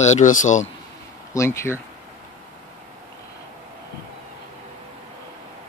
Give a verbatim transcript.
Address I'll link here.